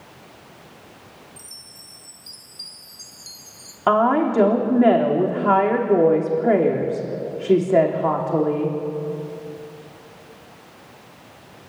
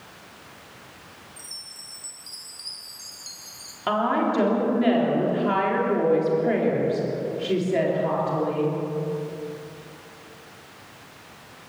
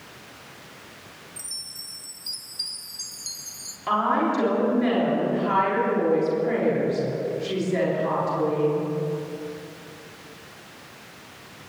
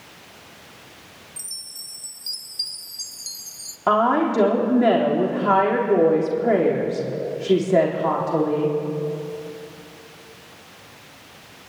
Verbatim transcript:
I don't meddle with hired boys' prayers, she said haughtily.